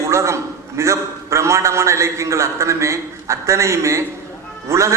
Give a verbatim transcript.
உலகம் மிக பிரமாண்டமான இலக்கியங்கள் அத்தனையுமே அத்தனையுமே உலக